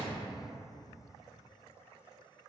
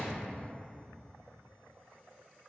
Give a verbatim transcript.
(no speech)